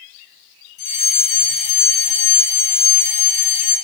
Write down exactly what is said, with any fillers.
(no speech)